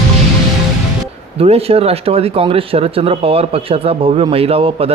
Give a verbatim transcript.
धुळे शहर राष्ट्रवादी काँग्रेस शरदचंद्र पवार पक्षाचा भव्य महिला व पदा